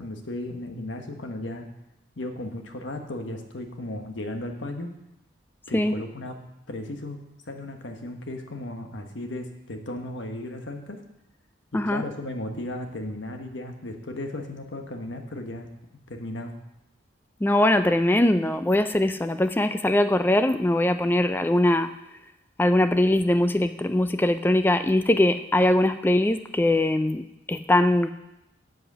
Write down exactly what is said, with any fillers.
cuando estoy en el gimnasio, cuando ya llevo como mucho rato, ya estoy como llegando al fallo, sí. coloco una, preciso, sale una canción que es como así de, de tono de vibras altas, y Ajá. claro, eso me motiva a terminar y ya, después de eso así no puedo caminar, pero ya terminado. No, bueno, tremendo, voy a hacer eso, la próxima vez que salga a correr me voy a poner alguna, alguna playlist de música, electro, música electrónica, y viste que hay algunas playlists que están